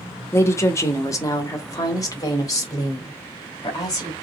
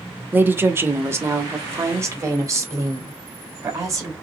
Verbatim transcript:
Lady Georgina was now in her finest vein of spleen. Her acid